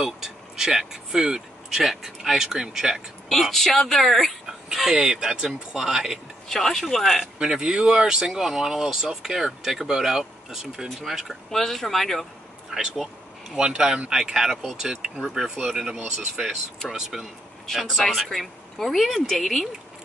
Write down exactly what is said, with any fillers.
Boat, check. Food, check. Ice cream, check. Wow. Each other. Okay, that's implied. Joshua. I mean, if you are single and want a little self-care, take a boat out, have some food and some ice cream. What does this remind you of? High school. One time I catapulted root beer float into Melissa's face from a spoon. Chunk of ice cream. Were we even dating?